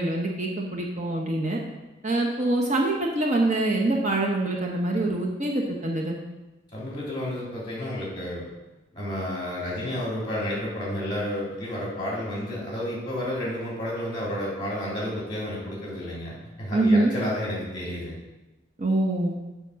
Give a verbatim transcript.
வந்து கேட்க பிடிக்கும் அப்படின்னு. அ இப்போ சமீபத்தில வந்த எந்த பாடல் உங்களுக்கு அந்த மாரி ஒரு உத்வேகத்த தந்தது? சமீபத்தில வந்தது பார்த்தீங்கன்னா, உங்களுக்கு நம்ம ரஜினி அவர் ப நடிக்கிற படம் எல்லாத்துலயும் வர பாடல் வந்து அதாவது இப்ப வர ரெண்டு, மூணு படங்கள் வந்து அவரோட பாடல் அந்த அளவுக்கு உத்வேகம் எனக்கு குடுக்குறது இல்லைங்க. அது ம்ஹ்ம். இரைச்சலா தான் எனக்கு தெரியுது. ஓ!